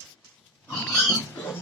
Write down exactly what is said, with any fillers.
(no speech)